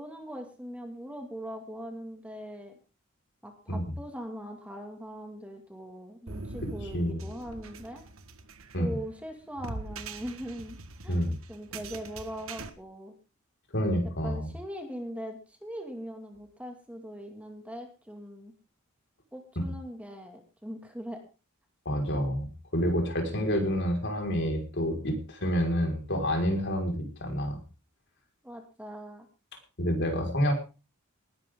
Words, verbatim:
모르는 거 있으면 물어보라고 하는데 막 바쁘잖아. 다른 사람들도 눈치 그치. 보이기도 하는데 또 실수하면은 음. 좀 되게 뭐라 하고 약간 그러니까 신입인데 신입이면은 못할 수도 있는데 좀 꼽주는 게 좀 그래. 맞아. 그리고 잘 챙겨주는 사람이 또 있으면은 또 아닌 사람도 있잖아. 맞아. 근데 내가 성향